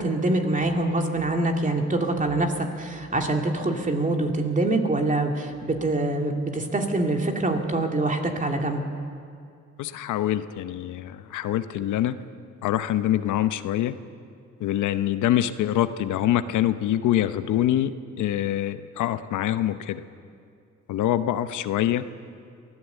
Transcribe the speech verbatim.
تندمج معاهم غصب عنك، يعني بتضغط على نفسك عشان تدخل في المود وتندمج، ولا بت... بتستسلم للفكرة وبتقعد لوحدك على جنب؟ بُصّي حاولت، يعني حاولت اللي أنا أروح أندمج معاهم شوية، لإن ده مش بإرادتي، ده هُم كانوا بييجوا ياخدوني آآ أقف معاهم وكده، فاللي هو باقف شوية